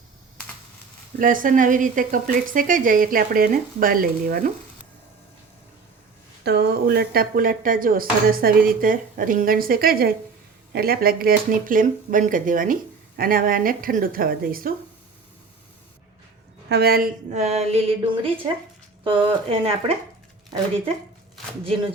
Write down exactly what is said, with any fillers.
લસણ આવી રીતે કમ્પ્લીટ શેકાઈ જાય એટલે આપણે એને બહાર લઈ લેવાનું. તો ઉલટતા પુલટતા જો સરસ આવી રીતે રીંગણ શેકાઈ જાય એટલે આપણે ગેસની ફ્લેમ બંધ કરી દેવાની અને હવે આને ઠંડુ થવા દઈશું. હવે આ લીલી ડુંગળી છે તો એને આપણે આવી રીતે ઝીણું